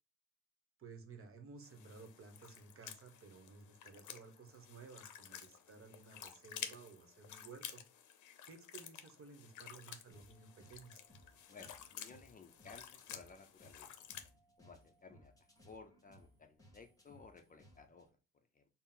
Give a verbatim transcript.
Pues mira, hemos sembrado plantas en casa, pero nos gustaría probar cosas nuevas, como visitar alguna reserva o hacer un huerto. ¿Qué experiencias suelen gustarle más a los niños pequeños? Bueno, a los niños les encanta explorar la naturaleza, como hacer caminatas cortas, buscar insectos o recolectar hojas, por ejemplo.